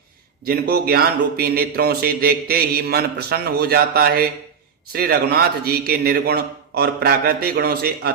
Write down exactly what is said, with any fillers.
जिनको ज्ञान रूपी नेत्रों से देखते ही मन प्रसन्न हो जाता है। श्री रघुनाथ जी के निर्गुण और प्राकृतिक गुणों से